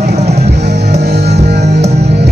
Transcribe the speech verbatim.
(no speech)